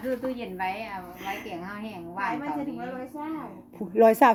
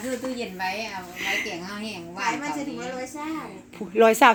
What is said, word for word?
คือตู้เย็นไว้เอาไว้เกี่ยงข้าวแห้งไว้มันจะถึงว่าร้อยซ่าร้อยซ่า